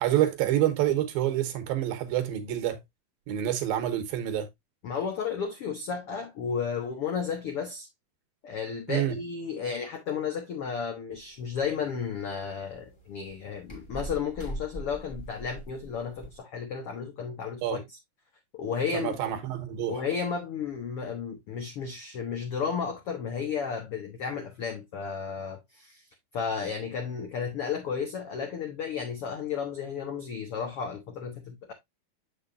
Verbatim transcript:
عايز اقول لك تقريبا طارق لطفي هو اللي لسه مكمل لحد دلوقتي من الجيل ده، من الناس اللي عملوا الفيلم ده. ما هو طارق لطفي والسقا و- ومنى زكي بس. الباقي امم يعني حتى منى زكي ما مش مش دايما. آه، يعني آه، مثلا ممكن المسلسل اللي هو كان بتاع لعبة نيوتن، اللي هو انا فاكر صح، اللي كانت عملته كانت عملته اه، كويس. وهي بتاع بتاع محمد ممدوح. وهي ما م- مش مش مش دراما اكتر ما هي ب- بتعمل افلام. ف ف يعني كان كانت نقله كويسه. لكن الباقي يعني سواء هاني رمزي هاني رمزي صراحه الفتره اللي فاتت